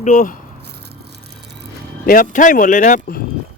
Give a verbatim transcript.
ดูนี่ครับใช่หมดเลยนะครับ